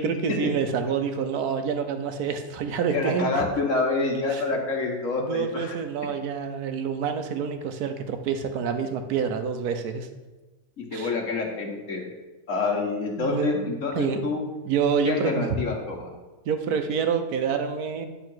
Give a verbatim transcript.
Creo que sí me salvó, dijo, no, ya no hagas más esto, ya Ya la detente. cagaste una vez, ya no la cagues dos Dos veces. veces, no, ya el humano es el único ser que tropieza con la misma piedra dos veces. Y te vuelve a caer la triple. Ay, entonces, entonces Y tú, yo, ¿qué yo, pre- alternativa tomas? yo prefiero quedarme